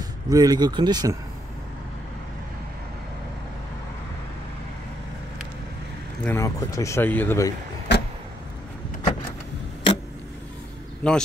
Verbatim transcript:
really good condition. And then I'll quickly show you the boot.